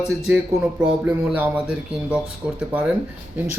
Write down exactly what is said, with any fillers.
যে কোনো প্রবলেম হলে আমাদেরকে ইনবক্স করতে পারেন।